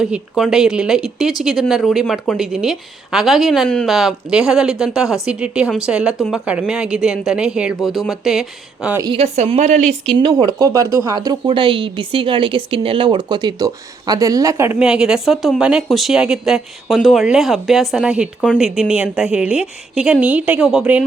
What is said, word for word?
ಇಟ್ಕೊಂಡೇ ಇರಲಿಲ್ಲ. ಇತ್ತೀಚೆಗೆ ಇದನ್ನು ರೂಢಿ ಮಾಡ್ಕೊಂಡಿದ್ದೀನಿ. ಹಾಗಾಗಿ ನನ್ನ ದೇಹದಲ್ಲಿದ್ದಂಥ ಅಸಿಡಿಟಿ ಅಂಶ ಎಲ್ಲ ತುಂಬ ಕಡಿಮೆ ಆಗಿದೆ ಅಂತಲೇ ಹೇಳ್ಬೋದು. ಮತ್ತು ಈಗ ಸಮ್ಮರಲ್ಲಿ ಸ್ಕಿನ್ನು ಹೊಡ್ಕೋಬಾರ್ದು, ಆದರೂ ಕೂಡ ಈ ಬಿಸಿ ಗಾಳಿಗೆ ಸ್ಕಿನ್ನೆಲ್ಲ ಹೊಡ್ಕೋತಿತ್ತು, ಅದೆಲ್ಲ ಕಡಿಮೆ ಆಗಿದೆ. ಸೊ ತುಂಬಾ ಖುಷಿಯಾಗಿದೆ, ಒಂದು ಒಳ್ಳೆ ಅಭ್ಯಾಸನ ಇಟ್ಕೊಂಡಿದ್ದೀನಿ ಅಂತ ಹೇಳಿ. ಈಗ ನೀಟಾಗಿ ಒಬ್ಬೊಬ್ರು ಏನು